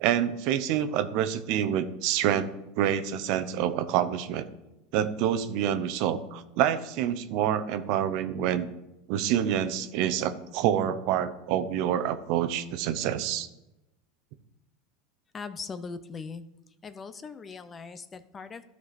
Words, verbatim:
And facing adversity with strength creates a sense of accomplishment that goes beyond result. Life seems more empowering when resilience is a core part of your approach to success. Absolutely. I've also realized that part of